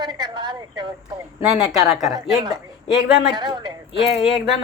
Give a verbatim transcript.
नाही नाही करा करा एकदा एकदा नक्की एकदा